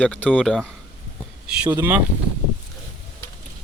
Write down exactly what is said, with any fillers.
Która siódma.